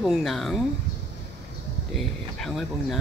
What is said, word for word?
방울복랑, 네, 방울복랑.